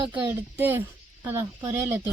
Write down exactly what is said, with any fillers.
ഒക്കെ എടുത്ത് അതാ പുരയിലെത്തി.